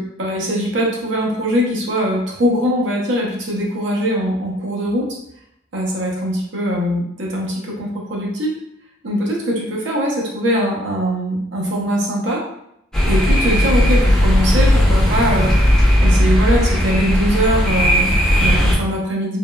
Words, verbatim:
Bah, il s'agit pas de trouver un projet qui soit, heu, trop grand, on va dire et puis de se décourager en en cours de route. Heu, ça va être un petit peu, hem, peut-être un petit peu contre-productif. Donc peut-être que tu peux faire, ouais, c'est trouver un un un format sympa et puis te dire: «OK, pour commencer, pourquoi pas, heu, essayer, voilà, de se caler deux heures, heu, en fin d'après-midi».